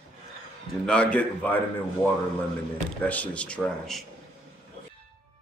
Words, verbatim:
Do not get vitamin water lemonade. That shit's trash.